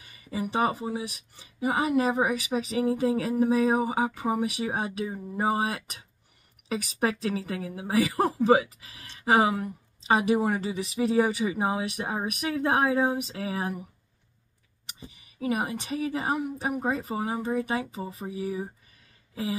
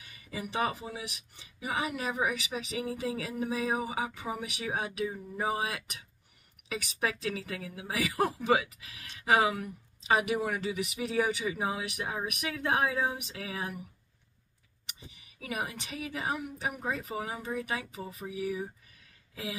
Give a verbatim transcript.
and thoughtfulness. Now, I never expect anything in the mail. I promise you, I do not expect anything in the mail. But um, I do want to do this video to acknowledge that I received the items, and you know, and tell you that I'm I'm grateful and I'm very thankful for you. And